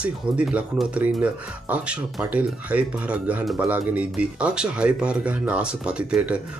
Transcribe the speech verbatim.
හොඳින් ලකුණු අතර ඉන්න ආක්ෂා පටේල් හය පහරක් ගහන්න බලාගෙන ඉද්දී ආක්ෂා හය පහර ගහන ආස පතිතයට